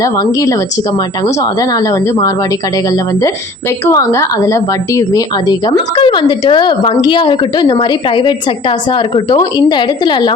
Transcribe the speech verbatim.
வங்கியில் வச்சுக்க மாட்டாங்க. ஸோ அதனால் வந்து மார்வாடி கடைகளில் வந்து வைக்குவாங்க. அதில் வட்டியுமே அதிகம். மக்கள் வந்துட்டு வங்கியாக இருக்கட்டும், இந்த மாதிரி ப்ரைவேட் செக்டார்ஸாக இருக்கட்டும், இந்த இடத்துல எல்லாம்